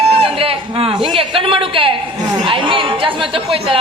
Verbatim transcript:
ಹಿಂಗೆ ಎಕ್ಕಂಡ್ ಮಾಡುಕೆ ಅಲ್ಲಿ ಚಸ್ಮಾ ತಪ್ಪೋಯ್ತಾರ